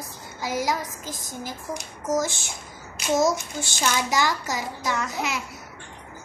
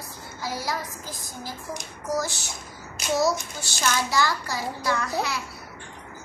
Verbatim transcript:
अल्लाह उसके सीने को कोश को कुशादा करता है।